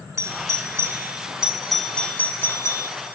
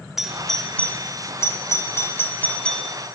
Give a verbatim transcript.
(no speech)